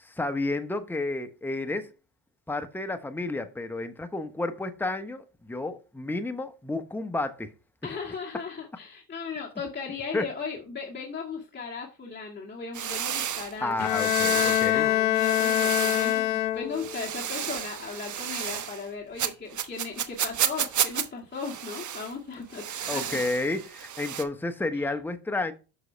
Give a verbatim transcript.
sabiendo que eres parte de la familia, pero entras con un cuerpo estaño, yo mínimo busco un bate. No, no, no, tocaría y de, oye, ve, vengo a buscar a fulano, ¿no? Voy a, vengo a buscar a... Ah, okay, okay. Vengo a buscar a esa persona, a hablar con ella para ver, oye, ¿qué, quién, qué pasó? ¿Qué nos pasó? ¿No? Vamos a... Ok, entonces sería algo extraño